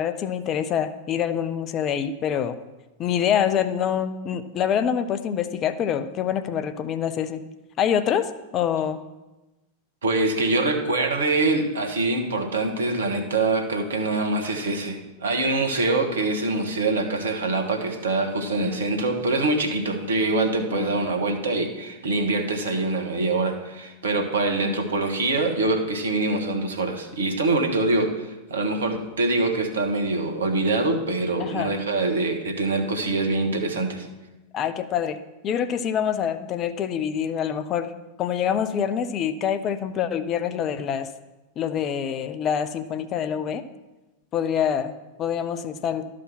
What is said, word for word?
La verdad sí me interesa ir a algún museo de ahí, pero ni idea, o sea, no, n- la verdad no me he puesto a investigar, pero qué bueno que me recomiendas ese. ¿Hay otros? O... Pues que yo recuerde, así de importantes, la neta, creo que nada más es ese. Hay un museo que es el Museo de la Casa de Jalapa que está justo en el centro, pero es muy chiquito. Te digo, igual te puedes dar una vuelta y le inviertes ahí una media hora. Pero para el de antropología, yo creo que sí mínimo son dos horas. Y está muy bonito, digo, a lo mejor te digo que está medio olvidado, pero no deja Ajá. de, de tener cosillas bien interesantes. Ay, qué padre. Yo creo que sí vamos a tener que dividir, a lo mejor, como llegamos viernes y cae, por ejemplo, el viernes lo de las, lo de la Sinfónica de la U B, podría, podríamos estar